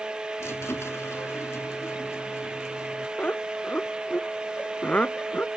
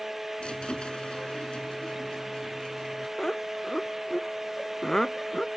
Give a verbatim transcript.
(no speech)